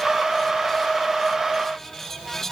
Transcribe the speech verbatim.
(no speech)